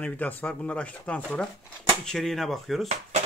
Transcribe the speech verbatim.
vidası var. Bunları açtıktan sonra içeriğine bakıyoruz.